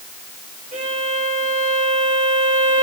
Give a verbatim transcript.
(no speech)